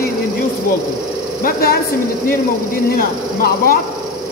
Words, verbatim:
induced voltage. مبدأ ارسم الاثنين الموجودين هنا مع بعض.